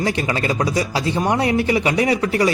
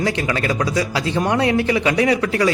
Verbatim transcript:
இன்னைக்கும் கணக்கிடப்படுது. அதிகமான எண்ணிக்கையில கண்டெய்னர் பெட்டிகளை